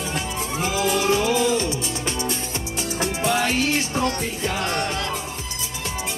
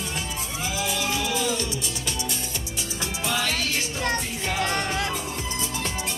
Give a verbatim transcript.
Moro, un país tropical.